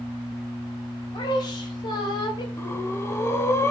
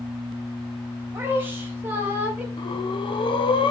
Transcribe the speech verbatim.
Fresh flag.